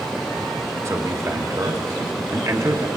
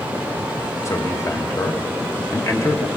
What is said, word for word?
So we thank her and enter them.